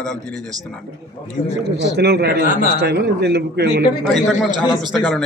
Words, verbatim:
తెలియజేస్తున్నాను. ఇంతకుముందు చాలా పుస్తకాలు